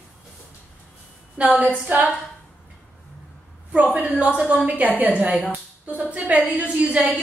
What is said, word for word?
Now let's start. Profit and loss account में क्या क्या जाएगा? तो सबसे पहली जो चीज जाएगी